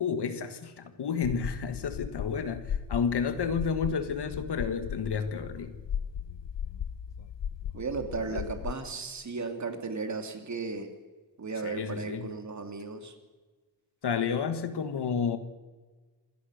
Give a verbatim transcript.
Uh, esa sí está buena, esa sí está buena. Aunque no te guste mucho el cine de superhéroes, tendrías que verlo. Voy a anotarla, capaz sí en cartelera, así que voy a ver Sí, sí, para ir con sí. unos amigos. Salió hace como